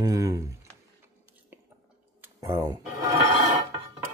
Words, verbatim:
Mmm. Wow.